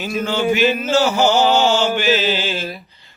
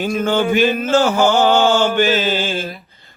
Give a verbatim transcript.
ভিন্ন ভিন্ন হবে